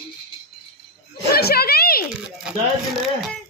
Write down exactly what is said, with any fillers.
खुश हो गई।